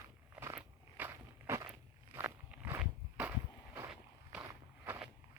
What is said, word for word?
(no speech)